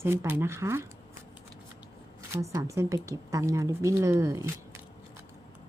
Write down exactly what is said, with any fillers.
เส้นไปนะคะเอาสามเส้นไปเก็บตามแนวริบบิ้นเลย